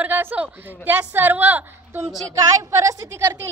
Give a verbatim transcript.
वर्ग असो त्या सर्व तुमची काय परिस्थिती करतील